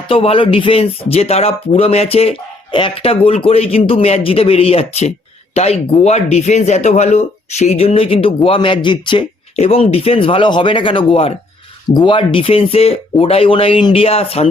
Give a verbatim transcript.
এত ভালো ডিফেন্স যে তারা পুরো ম্যাচে একটা গোল করেই কিন্তু ম্যাচ জিতে বেরিয়ে যাচ্ছে। তাই গোয়ার ডিফেন্স এত ভালো, সেই জন্যই কিন্তু গোয়া ম্যাচ জিতছে। এবং ডিফেন্স ভালো হবে না কেন গোয়ার, গোয়ার ডিফেন্সে ওডাই ওনা ইন্ডিয়া